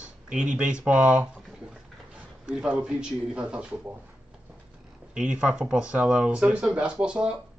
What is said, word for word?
eighty baseball. Okay. eighty-five O P C, eighty-five Topps football. eighty-five football cello. seventy-seven basketball sellout?